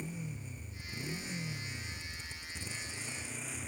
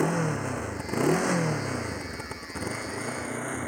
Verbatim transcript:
(no speech)